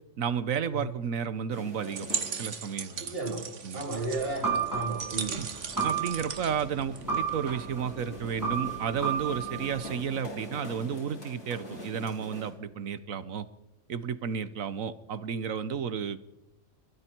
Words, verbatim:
நாம வேலை பார்க்கும் நேரம் வந்து ரொம்ப அதிகம், சில சமயங்கள்ல. நிச்சயமா. இந்த ஆமா. இதேதான் ஆமா. ம். அப்படிங்கிறப்ப அது நமக்கு பிடித்த ஒரு விஷயமாக இருக்க வேண்டும். அத வந்து ஒரு சரியா செய்யல அப்படின்னா, அத வந்து உறுத்திக்கிட்டே இருக்கும். இத நாம வந்து அப்படி பண்ணியிருக்கலாமோ, இப்படி பண்ணியிருக்கலாமோ அப்படிங்கிற வந்து ஒரு